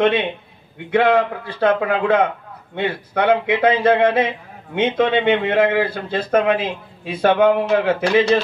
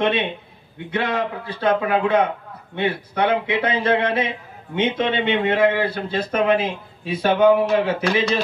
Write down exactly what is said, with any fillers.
తోని విగ్రహ ప్రతిష్టాపన కూడా మీ స్థలం కేటాయించగానే మీతోనే మేము ఇనాగ్రేషన్ చేస్తామని ఈ సభాముఖంగా తెలియజేస్తాం.